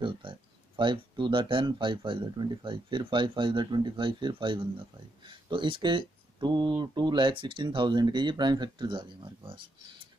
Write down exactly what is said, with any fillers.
पे होता है। Five to the ten, five five the twenty five, फिर five five the twenty five, फिर फाइव वन द फाइव। तो इसके to to lakh sixteen thousand के ये प्राइम फैक्टर्स आ गए हमारे पास।